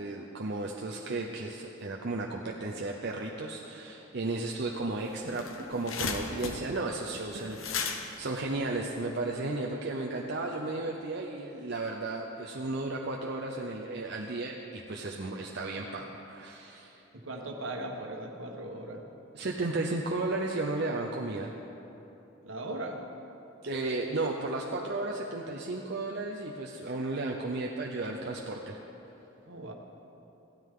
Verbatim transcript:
eh, como estos que, que era como una competencia de perritos, y en ese estuve como extra, como como audiencia. No, esos shows son, son geniales, me parece genial porque me encantaba, yo me divertía y la verdad pues uno dura cuatro horas en el, eh, al día y pues es, está bien pago. ¿Y cuánto pagan por esas cuatro horas? setenta y cinco dólares y a uno le daban comida. ¿La hora? Eh, no, por las cuatro horas setenta y cinco dólares y pues a uno le dan comida para ayudar al transporte.